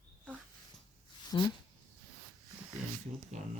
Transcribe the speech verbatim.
หืมเปลี่ยนชุดก่อนนะ